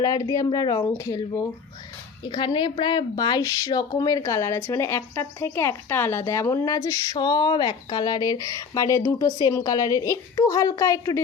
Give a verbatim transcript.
Colour দিয়ে আমরা রং খেলবো। এখানে প্রায় বাইশ রকমের কালার আছে, মানে একটার থেকে একটা আলাদা, এমন না যে সব এক কালারের, মানে দুটো সেম কালারের, একটু হালকা একটু